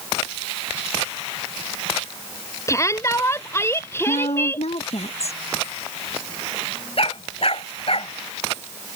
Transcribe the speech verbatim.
Ten dollars? Are you kidding no, me? Not yet.